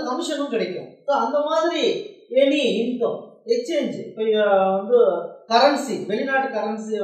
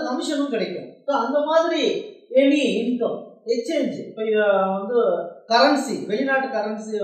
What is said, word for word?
கமிஷனும் கிடைக்கும். ஸோ அந்த மாதிரி எனி இன்கம் எக்ஸ்சேஞ்ச் இப்போ வந்து கரன்சி வெளிநாட்டு கரன்சி